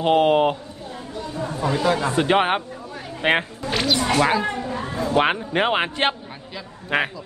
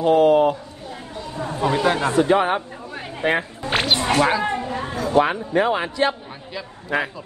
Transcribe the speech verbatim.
โอ้โหสุดยอดครับเป็นไงหวานหวานเนื้อหวานเจี๊ยบหวานเจี๊ยบ